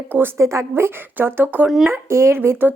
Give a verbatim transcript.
কষতে থাকবে যতক্ষণ না এর ভেতর